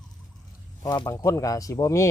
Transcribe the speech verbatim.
เพราะว่าบางคนก็สิบ่มี